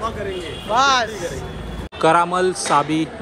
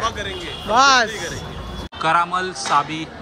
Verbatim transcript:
करेंगे। करामल साबी